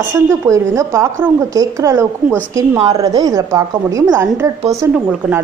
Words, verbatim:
அசந்து போயிடுவீங்க. பார்க்குறவங்க கேட்குற அளவுக்கு உங்கள் ஸ்கின் மாறுறதை இதில் பார்க்க முடியும். இது ஹண்ட்ரட் பர்சன்ட் உங்களுக்கு